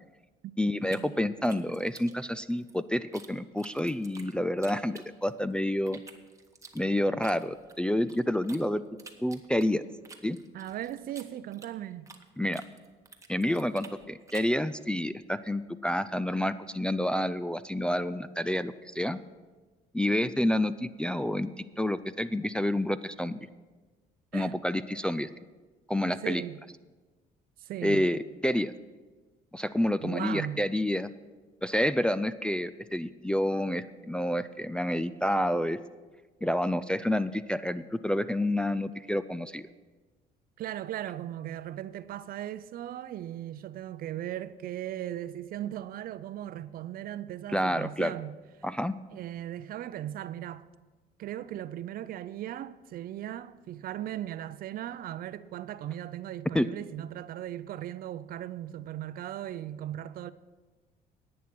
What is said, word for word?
Y me dejó pensando, es un caso así hipotético que me puso y la verdad me dejó hasta medio, medio raro. Yo, yo te lo digo, a ver, ¿tú, tú qué harías? ¿Sí? A ver, sí, sí, contame. Mira, mi amigo me contó que qué harías si estás en tu casa normal cocinando algo, haciendo algo, una tarea, lo que sea, y ves en la noticia o en TikTok, lo que sea, que empieza a haber un brote zombie, un apocalipsis zombie, así, como en las sí. películas. Sí. Eh, ¿Qué harías? O sea, ¿cómo lo tomarías? Wow. ¿Qué harías? O sea, es verdad, no es que es edición, es, no es que me han editado, es grabado, no, o sea, es una noticia real, incluso lo ves en un noticiero conocido. Claro, claro, como que de repente pasa eso y yo tengo que ver qué decisión tomar o cómo responder ante esa claro, situación. Claro, claro. Ajá. Eh, déjame pensar, mira, creo que lo primero que haría sería fijarme en mi alacena a ver cuánta comida tengo disponible y si no tratar de ir corriendo a buscar en un supermercado y comprar todo